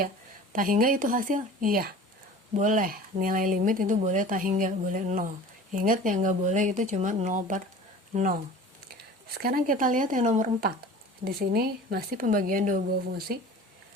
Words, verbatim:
Tak hingga itu hasil? Iya, boleh. Nilai limit itu boleh tak hingga, boleh nol. Ingat yang nggak boleh itu cuma nol per nol. Sekarang kita lihat yang nomor empat. Di sini masih pembagian dua buah fungsi.